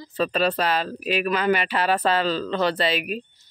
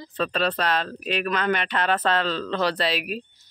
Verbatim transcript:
सत्रह साल, एक माह में अठारह साल हो जाएगी।